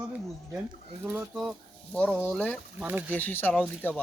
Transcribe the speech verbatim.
বুঝবেন এগুলো তো বড় হলে মানুষ দেশি চারাও দিতে পারে।